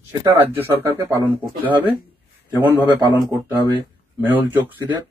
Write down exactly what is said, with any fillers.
সেটা রাজ্য সরকারকে পালন করতে হবে। যেমন ভাবে পালন করতে হবে মেহুল চোকসিদের